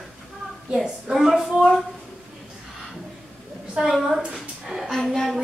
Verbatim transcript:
Yes. Number four. Simon. I'm not